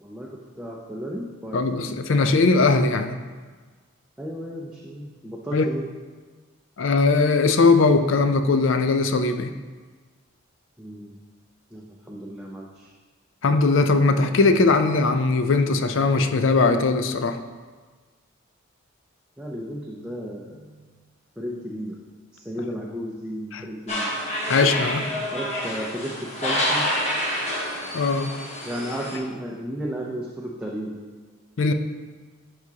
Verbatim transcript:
والله كنت بتلعب كولر آه، كويس. في ناشئين الاهلي يعني. ايوه ايوه مش بطلت ليه؟ آه، اصابه والكلام ده كله يعني، جالي صليبي. مم. يلا الحمد لله ما عادش. الحمد لله. طب ما تحكي لي كده عن عن يوفنتوس، عشان أنا مش متابع ايطالي الصراحه. لا اليوفنتوس ده فريق كبير. السيدة العجوز دي فريق كبير. عشنا. عارف فيديكتور كويس. اه. يعني عارف مين مين اللاعب الاسطوري بتاع اليوفي؟ مين؟